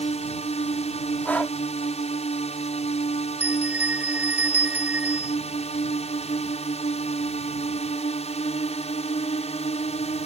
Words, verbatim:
(no speech)